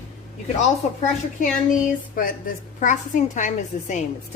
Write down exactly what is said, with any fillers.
You could also pressure can these, but the processing time is the same. It's